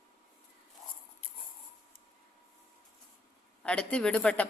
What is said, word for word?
அடுத்து விடுபட்ட